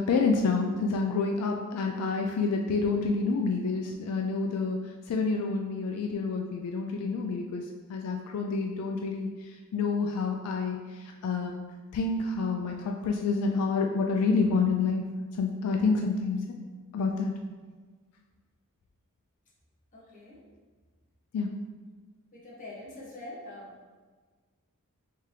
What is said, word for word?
parents now, since I'm growing up, and I feel that they don't really know me. They just uh, know the seven year old me or eight year old me. They don't really know me because as I've grown, they don't really know how I um, think, how my thought process, and how I, what I really want in life. Some I think sometimes about that. Yeah. With your parents as well? Uh,